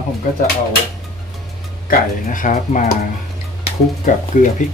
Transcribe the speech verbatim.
ผมก็จะเอาไก่นะครับมาคลุกกับเกลือพริก